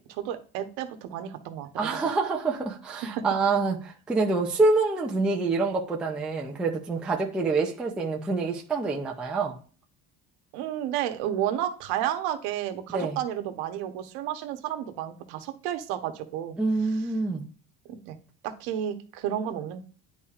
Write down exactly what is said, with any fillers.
저도 애 때부터 많이 갔던 것 같아요. 아, 그냥 뭐 술 먹는 분위기 이런 것보다는 그래도 좀 가족끼리 외식할 수 있는 분위기 식당도 있나 봐요. 음, 네, 워낙 다양하게 뭐 가족 네. 단위로도 많이 오고 술 마시는 사람도 많고 다 섞여 있어가지고 음, 네, 딱히 그런 건 없는.